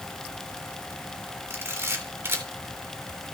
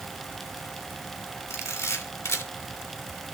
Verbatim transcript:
(no speech)